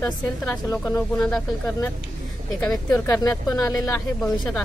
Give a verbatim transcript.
असेल तर अशा लोकांवर गुन्हा दाखल करण्यात एका व्यक्तीवर करण्यात पण आलेला आहे. भविष्यात